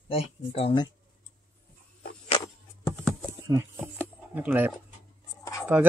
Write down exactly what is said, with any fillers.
Đây mình còn đây. Rất đẹp. Coi